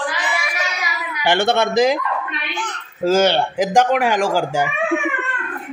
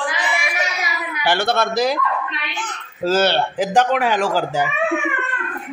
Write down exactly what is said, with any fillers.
Hello तो कर दे। इदा कौन हेलो करता है?